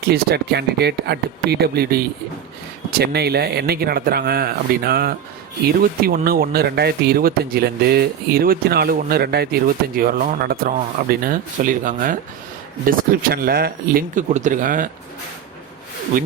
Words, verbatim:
Listed candidate at PWD சென்னையில் என்றைக்கு நடத்துகிறாங்க அப்படின்னா இருபத்தி ஒன்று ஒன்று ரெண்டாயிரத்தி இருபத்தஞ்சிலேருந்து இருபத்தி நாலு ஒன்று ரெண்டாயிரத்தி இருபத்தஞ்சி வரலும் நடத்துகிறோம் அப்படின்னு சொல்லியிருக்காங்க. டிஸ்கிரிப்ஷனில் லிங்க் கொடுத்துருக்கேன்.